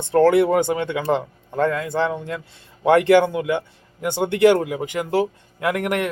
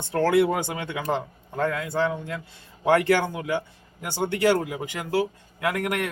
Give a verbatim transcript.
Scroll ചെയ്ത് പോയ സമയത്ത് കണ്ടതാണ്. അല്ല ഞാൻ ഈ സാധനം ഞാൻ വായിക്കാറൊന്നുമില്ല, ഞാൻ ശ്രദ്ധിക്കാറുമില്ല. പക്ഷെ എന്തോ ഞാനിങ്ങനെ